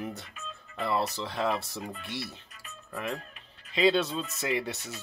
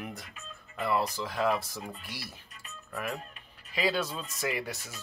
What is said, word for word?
And I also have some ghee, right? Haters would say this is